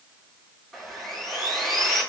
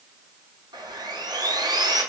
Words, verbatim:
(no speech)